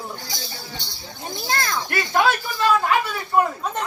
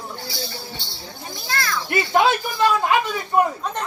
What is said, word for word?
நீ தலைக்குள் நான் ஆதரிக்கொள்ளு. அந்த